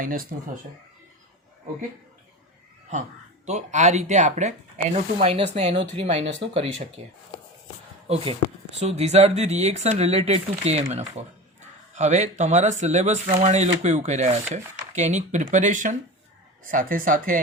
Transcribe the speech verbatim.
માઇનસનું થશે. ઓકે, હા, તો આ રીતે આપણે એન ઓ ટુ માઇનસ ને એન ઓ થ્રી માઇનસનું કરી શકીએ. Okay, so these are the reaction related to કે એમ એન ઓ ફોર. હવે તમારા સિલેબસ પ્રમાણે એ લોકો એવું કહી રહ્યા છે કે એની પ્રિપેરેશન સાથે સાથે